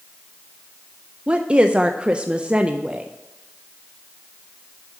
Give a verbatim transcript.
What is our Christmas anyway?